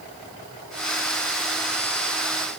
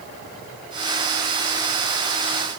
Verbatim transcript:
(no speech)